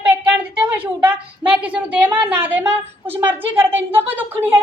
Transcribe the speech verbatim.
ਪੇਕਾਂ ਨੇ ਦਿੱਤੇ ਹੋਏ ਛੂਟ ਆ, ਮੈਂ ਕਿਸੇ ਨੂੰ ਦੇਵਾਂ ਨਾ ਦੇਵਾਂ ਕੁਛ ਮਰਜ਼ੀ ਕਰ, ਤੈਨੂੰ ਤਾਂ ਕੋਈ ਦੁੱਖ ਨਹੀਂ ਹੈ।